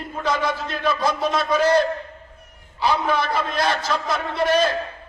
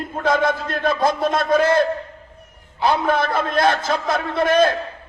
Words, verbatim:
ফুটাটা যদি এটা বন্ধ না করে আমরা আগামী এক সপ্তাহের ভিতরে